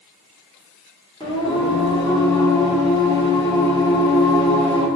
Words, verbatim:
(no speech)